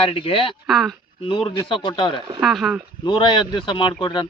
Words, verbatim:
ಕಾರ್ಡ್ಗೆ ನೂರ್ ದಿವಸ ಕೊಟ್ಟವ್ರೆ, ನೂರೈವತ್ತು ದಿವಸ ಮಾಡ್ಕೊಡ್ರಿ ಅಂತ